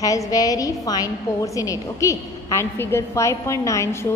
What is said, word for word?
has very fine pores in it. Okay, and figure five point nine shows